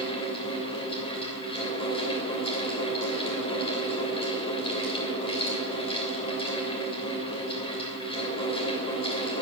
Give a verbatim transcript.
(no speech)